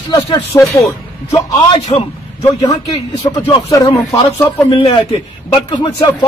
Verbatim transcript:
state Sopore जो आज हम जो यहाँ के इस वक्त जो अफसर हम फारूक साहब को मिलने आए थे, बदकिस्मत से